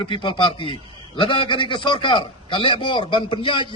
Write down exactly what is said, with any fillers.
People Party. Lada kani ke sorkar, kalek bor ban penyai